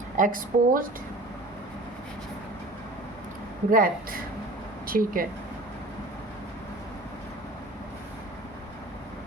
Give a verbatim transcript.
Exposed wrath, ठीक है।